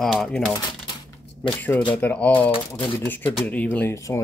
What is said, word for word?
uh, you know, make sure that they're all going to be distributed evenly. So